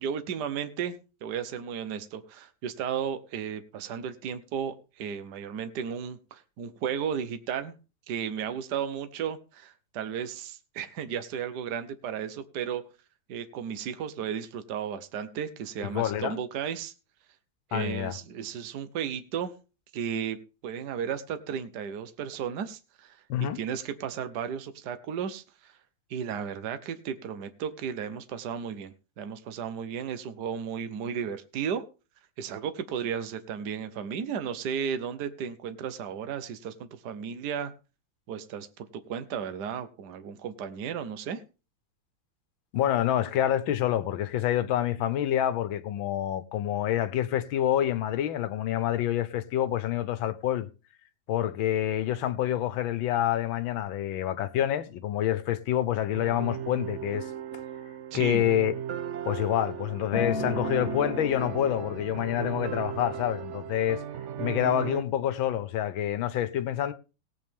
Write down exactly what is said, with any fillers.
Yo últimamente, te voy a ser muy honesto, yo he estado eh, pasando el tiempo eh, mayormente en un, un juego digital que me ha gustado mucho. Tal vez ya estoy algo grande para eso, pero eh, con mis hijos lo he disfrutado bastante, que se llama ¿Fútbol era? Stumble Guys. Ah, ni idea. Es, ese es un jueguito que pueden haber hasta treinta y dos personas y Ujú. tienes que pasar varios obstáculos. Y la verdad que te prometo que la hemos pasado muy bien. La hemos pasado muy bien. Es un juego muy, muy divertido. Es algo que podrías hacer también en familia. No sé dónde te encuentras ahora, si estás con tu familia o estás por tu cuenta, ¿verdad? O con algún compañero, no sé. Bueno, no, es que ahora estoy solo, porque es que se ha ido toda mi familia, porque como, como eh, aquí es festivo hoy en Madrid, en la Comunidad de Madrid hoy es festivo, pues han ido todos al pueblo, porque ellos han podido coger el día de mañana de vacaciones y como hoy es festivo, pues aquí lo llamamos puente, que es Sí, que, pues igual, pues entonces se han cogido el puente y yo no puedo, porque yo mañana tengo que trabajar, ¿sabes? Entonces me he quedado aquí un poco solo, o sea que no sé, estoy pensando